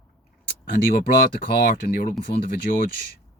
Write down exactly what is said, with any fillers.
and they were brought to court and they were up in front of a judge,